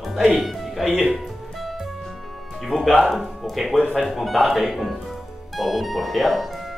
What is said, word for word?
Então tá aí, fica aí. Divulgado, qualquer coisa faz contato aí com o Paulo Portela.